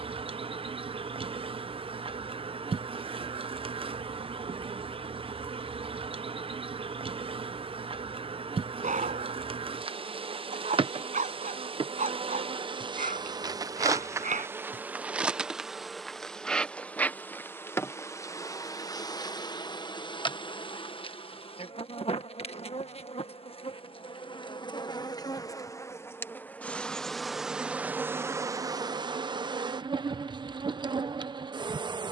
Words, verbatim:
(no speech)